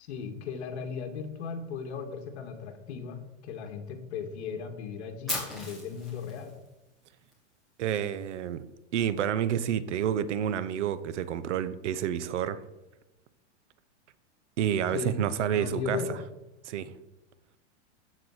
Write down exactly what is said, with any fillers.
Sí, que la realidad virtual podría volverse tan atractiva que la gente prefiera vivir allí en vez del mundo real. Eh, y para mí que sí, te digo que tengo un amigo que se compró el- ese visor y a veces no Sí, sale de su casa. audio, Sí.